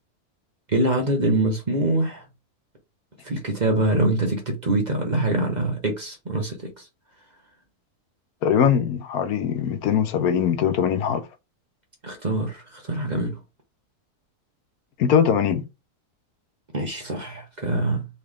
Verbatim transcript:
ايه العدد المسموح في الكتابة لو انت تكتب تويتة ولا حاجة على اكس، منصة اكس؟ تقريبا حوالي ميتين وسبعين ميتين وتمانين حرف. اختار اختار حاجة منهم. ميتين وتمانين. ماشي صح. ك